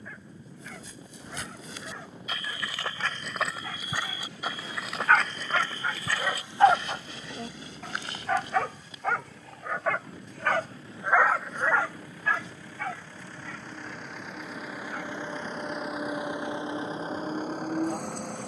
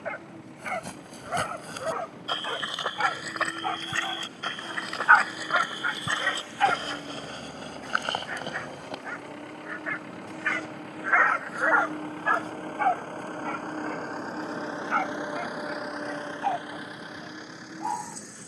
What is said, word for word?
(no speech)